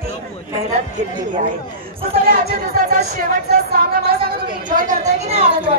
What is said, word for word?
मेहनत घेतलेली आहे. सो चला आजच्या दिवसाचा शेवटचा सामना मला सांगा तुम्ही एन्जॉय करताय की नाही?